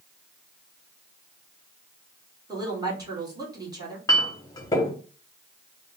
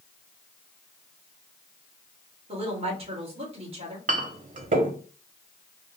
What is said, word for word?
The little mud turtles looked at each other.